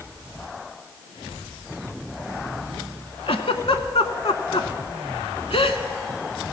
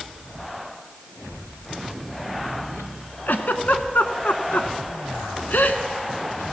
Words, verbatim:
(no speech)